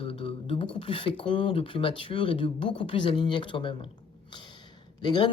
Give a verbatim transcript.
de, de, de beaucoup plus fécond, de plus mature et de beaucoup plus aligné avec toi-même. Les graines